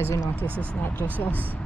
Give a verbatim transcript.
As you notice, it's not just us.